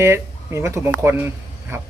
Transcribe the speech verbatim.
มีวัตถุมงคลครับ